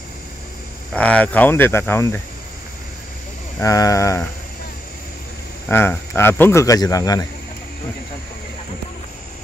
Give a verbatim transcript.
아, 가운데다, 가운데. 아, 아, 아, 벙커까지도 안 가네.